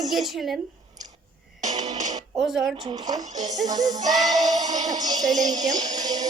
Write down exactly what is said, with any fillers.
Geçelim. O zor çünkü. Söylemeyeceğim.